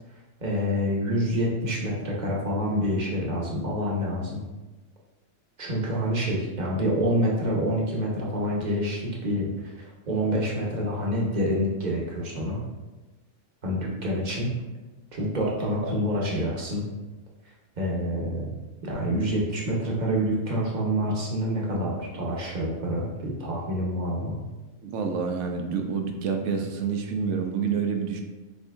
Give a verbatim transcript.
Ee, yüz yetmiş metrekare falan bir şey lazım. Alan lazım. Çünkü hani şey yani bir on metre on iki metre falan genişlik bir on on beş metre de hani derinlik gerekiyor sana. Hani dükkan için. Çünkü dört tane kulvar açacaksın. Ee, Yani yüz yetmiş metrekare bir dükkan şu an Mersin'de ne kadar tutar aşağı yukarı bir tahminim var mı? Vallahi yani dü- o dükkan piyasasını hiç bilmiyorum. Bugün öyle bir düş